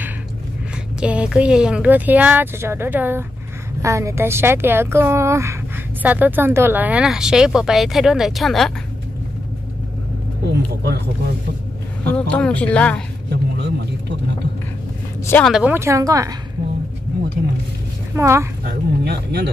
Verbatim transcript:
chị cứ gì dần đưa thì á cho cho đỡ đỡ à người ta sẽ thì ở cô sao tôi chân tôi lại nè sẽ bộ bài thay đổi để cho nữa ôm một con một con nó tông một chỉ là trong một lưới mà đi tuốt nó thôi sẽ hoàn thành bốn mươi chân con ạ mua thêm mà mua à nhớ nhớ